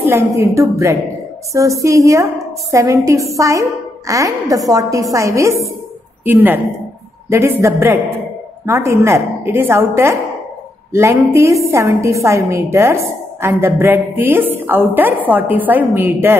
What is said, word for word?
length into breadth. So see here, seventy-five and the forty-five is inner. That is the breadth, not inner. It is outer. Length is seventy-five meters and the breadth is outer forty-five meters.